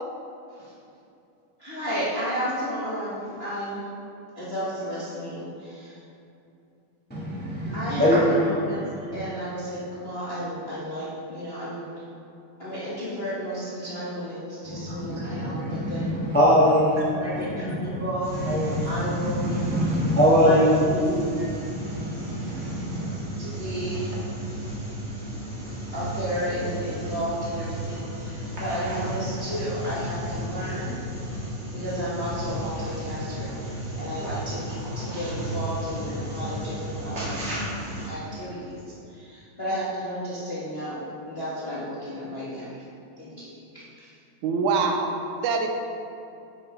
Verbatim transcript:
Hi, I also um um as I was listening, I have my moments and I was like, well, I I like, you know, I'm I'm an introvert most of the time when it's just me on my own, but then Um, whenever I get comfortable, I will how are like you? to to be up there and involved in everything. But I noticed too, I have to learn because I'm also a multitasker and I like to to get involved in a lot of different um, activities. But I have to learn to say no, and that's what I'm working on right now. Thank you. Wow. That